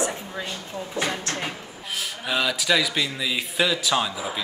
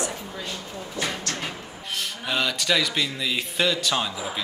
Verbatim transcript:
second room for presenting. Uh, today's been the third time that I've been